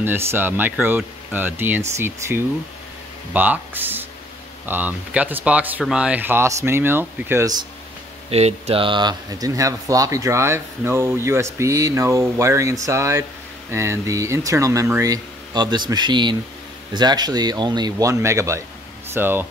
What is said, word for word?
This uh, micro uh, D N C two box. Um, got this box for my Haas mini mill because it uh, it didn't have a floppy drive, no U S B, no wiring inside, and the internal memory of this machine is actually only one megabyte. So